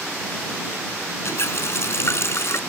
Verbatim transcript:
(no speech)